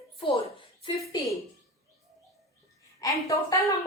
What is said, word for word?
four, fifteen. And total number